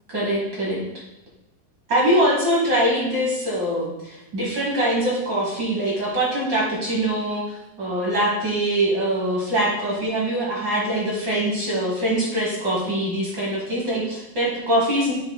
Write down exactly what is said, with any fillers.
Correct, correct. Have you also tried this uh, different kinds of coffee, like apart from cappuccino, uh, latte, uh, flat coffee? Have you had like the French uh, French press coffee, these kind of things? Like that coffee is